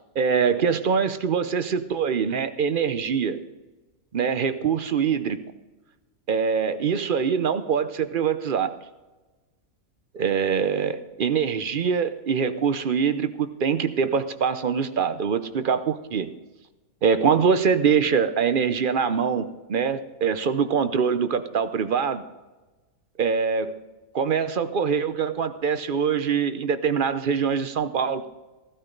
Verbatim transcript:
É, questões que você citou aí, né? Energia, né? Recurso hídrico, é, isso aí não pode ser privatizado. É, energia e recurso hídrico tem que ter participação do Estado. Eu vou te explicar por quê. É, quando você deixa a energia na mão, né, é, sob o controle do capital privado, é, começa a ocorrer o que acontece hoje em determinadas regiões de São Paulo,